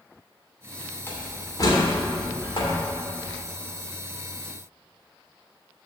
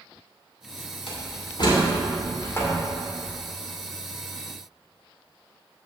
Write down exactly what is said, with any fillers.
(no speech)